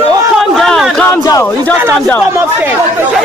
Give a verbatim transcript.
Oh, calm down, calm down. You just calm down.